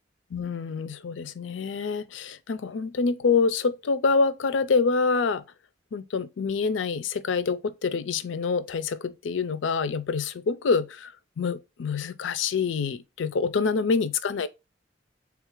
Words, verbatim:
うーん、そうですね。なんかほんとにこう、外側からでは、ほんと見えない世界で起こってるいじめの対策っていうのが、やっぱりすごくむ難しいというか、大人の目につかない